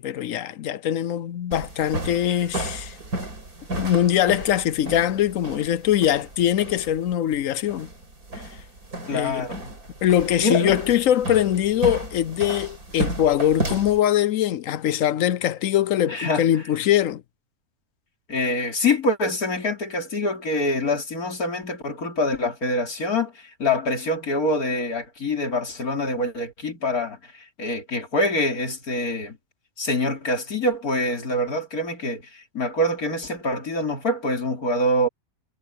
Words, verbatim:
pero ya, ya tenemos bastantes mundiales clasificando y como dices tú, ya tiene que ser una obligación. Eh, Claro. lo que sí yo Mira, estoy sorprendido es de Ecuador, cómo va de bien, a pesar del castigo que le, que le impusieron. Eh, sí, pues semejante castigo que lastimosamente por culpa de la federación, la presión que hubo de aquí, de Barcelona, de Guayaquil, para eh, que juegue este señor Castillo, pues la verdad, créeme que me acuerdo que en ese partido no fue pues un jugador